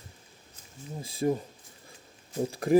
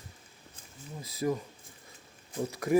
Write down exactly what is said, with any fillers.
Ось, відкрив.